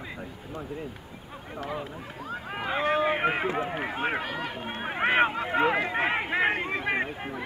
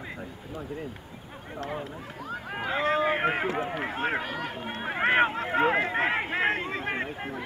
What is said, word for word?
Come on, get in. Oh, nice. Let's see what happens here. Yeah. Nice one.